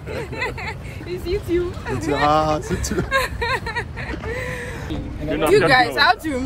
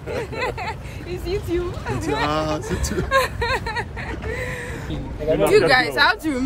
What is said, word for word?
It's YouTube. YouTube. Ah, it's YouTube. You guys, how to